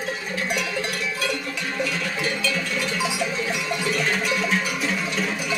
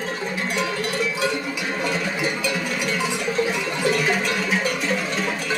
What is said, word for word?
(no speech)